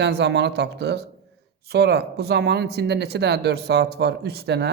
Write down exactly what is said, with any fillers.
dənə zamanı tapdıq. Sonra bu zamanın içində neçə dənə dörd saat var? üç dənə.